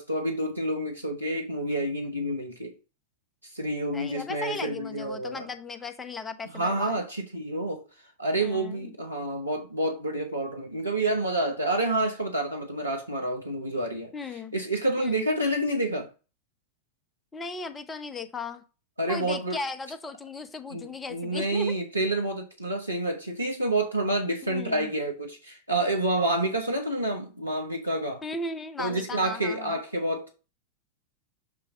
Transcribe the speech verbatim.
तो अभी दो तीन लोग मिक्स होके एक मूवी आएगी इनकी भी मिलके, श्री होगी सही है, जिसमें सही ऐसे लगी मुझे दिया वो तो, होगा। मतलब मेरे को ऐसा नहीं लगा पैसे हाँ हाँ बर्बाद। अच्छी थी वो। अरे वो भी हम्म। हाँ, बहुत बहुत बढ़िया प्लॉट इनका भी यार, मजा आता है। अरे हाँ, इसका बता रहा था मैं तुम्हें, राजकुमार राव की मूवी जो आ रही है, हम्म। इस इसका तुमने हम्म। देखा ट्रेलर कि नहीं देखा? नहीं अभी तो नहीं देखा। अरे कोई बहुत देख के बड़- आएगा तो सोचूंगी, उससे पूछूंगी कैसी थी। नहीं, ट्रेलर बहुत अच्छी- मतलब सही में अच्छी थी। इसमें बहुत थोड़ा डिफरेंट ट्राई हम्म। किया है कुछ। अ, ए, वो वामिका सुना तुमने नाम, वामिका का? हम्म हम्म हम्म, वो मामिका जिसकी हाँ हाँ आंखें हाँ। आंखें बहुत